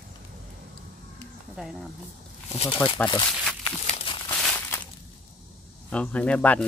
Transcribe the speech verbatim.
ได้น้ำให้ค่อยๆปัดเอาเอาให้แม่บั่น